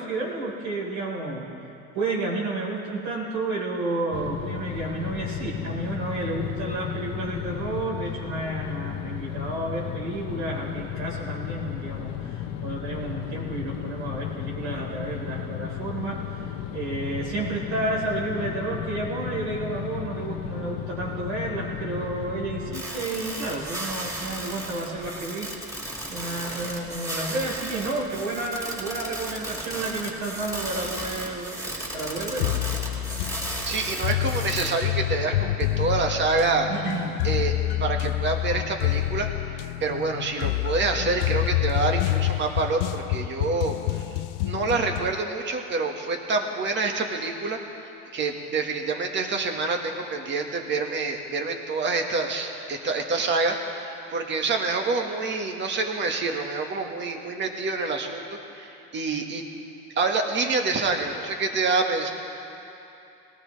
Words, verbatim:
fiel porque, digamos, puede que a mí no me gusten tanto, pero créeme que a mi novia sí. A mi novia le gustan las películas de terror, de hecho me ha invitado a ver películas, aquí en casa también, digamos, cuando tenemos un tiempo y nos ponemos a ver películas a través de las plataformas. Eh, siempre está esa película de terror que ella pone, yo le digo, no, no, le gusta, no le gusta tanto verlas, pero ella insiste y claro, que uno no le gusta hacer las que vi. Una, una, una, una, así que no, que buena, buena recomendación la que me estás dando para poder, para poder verlo. Sí, y no es como necesario que te veas como que toda la saga eh, para que puedas ver esta película, pero bueno, si lo puedes hacer creo que te va a dar incluso más valor, porque yo no la recuerdo mucho, pero fue tan buena esta película que definitivamente esta semana tengo pendiente verme, verme todas estas, esta, esta saga, porque o sea, me dejó como muy, no sé cómo decirlo, me dejó como muy, muy metido en el asunto, y, y habla líneas de sangre, no sé qué te da a pensar.